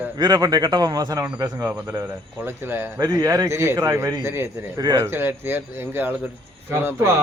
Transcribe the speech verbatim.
வீரபாண்டிய கட்டபொம்மன் வாசனை ஒன்று பேசுங்க தலைவரே. குளத்துல வரி யாரே கேட்கிறாய் வரி தெரியாது தெரியாது எங்க ஆளுக்கு